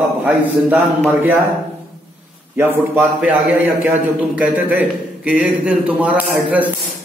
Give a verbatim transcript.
भाई जिंदा मर गया या फुटपाथ पे आ गया या क्या, जो तुम कहते थे कि एक दिन तुम्हारा एड्रेस